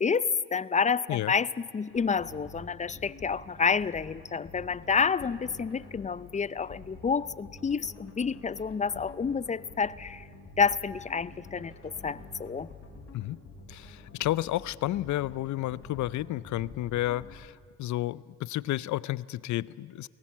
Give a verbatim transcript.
ist, dann war das ja Ja. meistens nicht immer so, sondern da steckt ja auch 'ne Reise dahinter. Und wenn man da so 'n bisschen mitgenommen wird, auch in die Hochs und Tiefs und wie die Person was auch umgesetzt hat, das finde ich eigentlich dann interessant so. Mhm. Ich glaube, was auch spannend wäre, wo wir mal drüber reden könnten, wäre so bezüglich Authentizität. Es